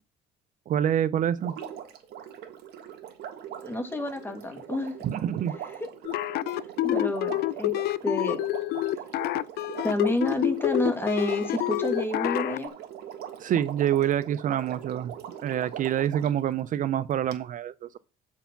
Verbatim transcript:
¿Cuál es, cuál es esa? No soy buena cantando. Pero este también ahorita no, eh, se escucha Jay Wheeler allá. Sí, Jay Wheeler aquí suena mucho. Eh, aquí le dice como que música más para las mujeres. Eso.